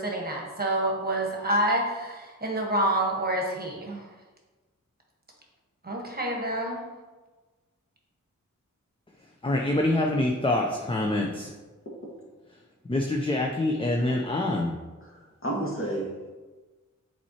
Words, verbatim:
sitting at. So was I in the wrong or is he? Okay then. All right, anybody have any thoughts, comments? Mister Jackie and then on. I would say